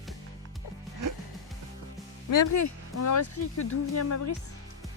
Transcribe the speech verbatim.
Mais après, on leur explique d'où vient ma Brice.